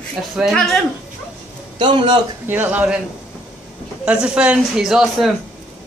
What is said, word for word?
A friend. Callum! Don't look, you're not allowed in. That's a friend, he's awesome.